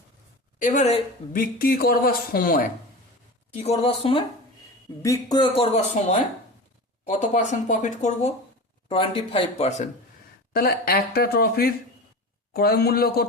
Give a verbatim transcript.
এবারে বিক্রি করবার সময় কি করবার সময় বিক্রয় করবার সময় কত পার্সেন্ট প্রফিট করব? Twenty five percent. তাহলে একটা ট্রফির ক্রয় মূল্য কত?